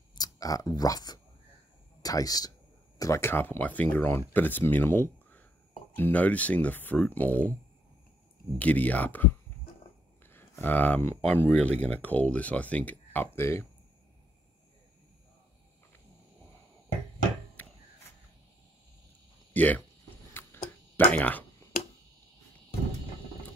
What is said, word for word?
uh, rough taste that I can't put my finger on, but it's minimal. Noticing the fruit more, giddy up. Um, I'm really going to call this, I think, up there. Yeah, banger.